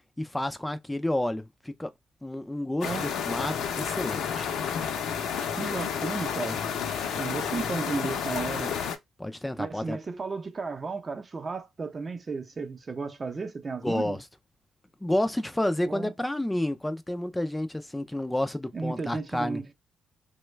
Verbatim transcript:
e faz com aquele óleo. Fica um, um gosto defumado excelente. Pode tentar, mas, pode. Mas você falou de carvão, cara. Churrasco também, você, você, você gosta de fazer? Você tem as Gosto. Mães? Gosto de fazer Bom. quando é pra mim. Quando tem muita gente assim que não gosta do ponto da carne. Que...